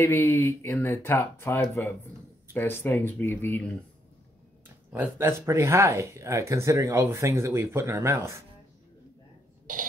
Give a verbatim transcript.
Maybe in the top five of best things we've eaten. Well, that's pretty high, uh, considering all the things that we've put in our mouth.